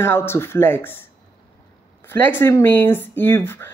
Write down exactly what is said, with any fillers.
how to flex. Flexing means if